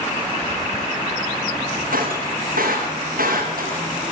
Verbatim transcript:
(no speech)